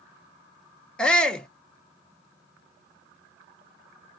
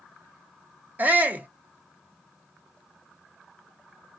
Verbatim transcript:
Hey!